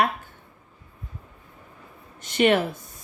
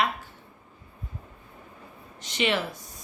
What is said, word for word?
shares.